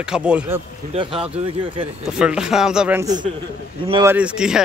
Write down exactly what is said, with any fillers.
खा बोल फिल्टर खराब तो फिल्टर खराब था फ्रेंड्स, जिम्मेवारी इसकी है।